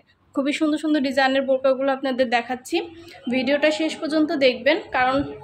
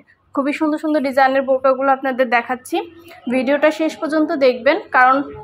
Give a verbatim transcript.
খুবই সুন্দর সুন্দর ডিজাইনের বোরকাগুলো আপনাদের দেখাচ্ছি। ভিডিওটা শেষ পর্যন্ত দেখবেন, কারণ